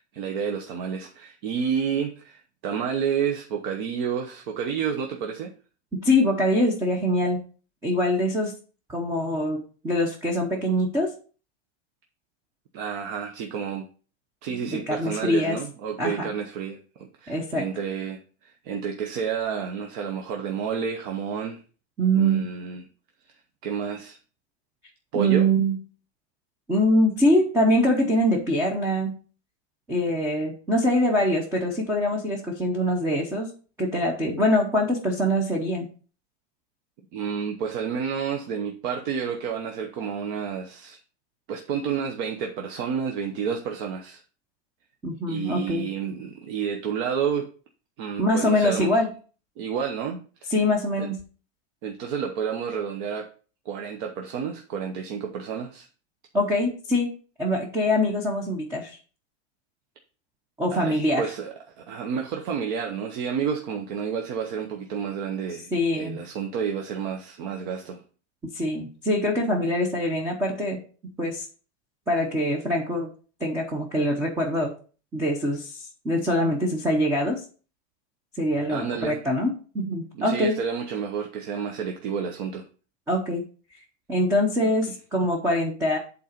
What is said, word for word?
en la idea de los tamales. Y tamales, bocadillos, ¿bocadillos no te parece? Sí, bocadillos estaría genial. Igual de esos como de los que son pequeñitos, Ajá, sí, como sí, sí, sí, de carnes personales, ¿no? frías. Okey, Ajá, carnes frías, ok. exacto. Entre entre que sea, no sé, a lo mejor de mole, jamón, Mm, mm, ¿qué más? ¿Pollo? mm, mm, sí, también creo que tienen de pierna. Eh, no sé, hay de varios, pero sí podríamos ir escogiendo unos de esos. ¿Qué te late? Bueno, ¿cuántas personas serían? Mm, pues, al menos de mi parte, yo creo que van a ser como unas, pues, ponte unas veinte personas, veintidós personas. Ujú, okey. Y, mm, y de tu lado, mm, pues, Más o no sé, a lo menos mejor igual. igual, ¿no? Sí, más o En menos. entonces lo podríamos redondear a cuarenta personas, cuarenta y cinco personas. Okey, sí. Eba ¿Qué amigos vamos a invitar? O Ay, familiar. pues, ah, mejor familiar, ¿no? Sí, amigos como que no, igual se va a hacer un poquito más grande el Sí, asunto y va a ser más más gasto. sí, sí, creo que familiar estaría bien. Aparte, pues, para que Franco tenga como que el recuerdo de sus de solamente sus allegados, sería lo Ándale. correcto, ¿no? Ujú. Sí, Okey, estaría mucho mejor que sea más selectivo el asunto. okey. Okey. Entonces, como cuarenta.